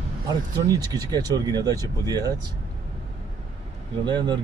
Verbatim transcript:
Parktroniczki, ciekawe czy oryginał, dajcie podjechać. Wyglądają na